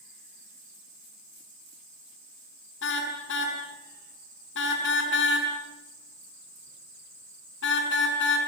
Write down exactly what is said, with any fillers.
(no speech)